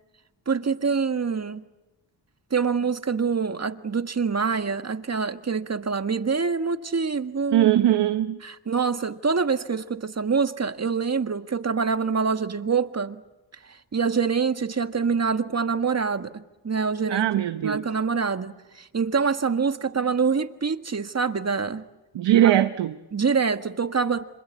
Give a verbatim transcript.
Porque tem tem uma música do, a- do Tim Maia, aquela que ele canta lá, Me dê motivo. Uhum. Nossa, toda vez que eu escuto essa música, eu lembro que eu trabalhava numa loja de roupa e a gerente tinha terminado com a namorada, né? O gerente Ah, tinha meu terminado com a Deus. namorada. Então essa música tava no repeat, sabe? Da, Direto. direto, tocava.